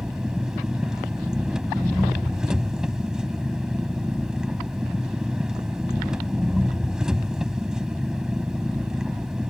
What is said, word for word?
(no speech)